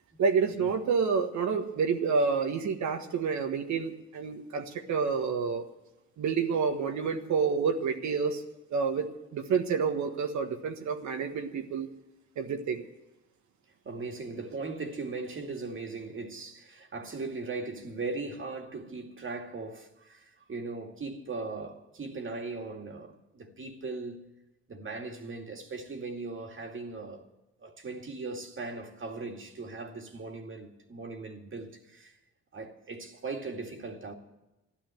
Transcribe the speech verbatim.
Like it is not a not a very uh, easy task to ma- maintain and construct a building or monument for over twenty years uh, with different set of workers or different set of management people, everything. Amazing. The point that you mentioned is amazing. It's absolutely right. It's very hard to keep track of, you know, keep uh, keep an eye on uh, the people, the management, especially when you're having a, a twenty year span of coverage to have this monument monument built. I, it's quite a difficult task.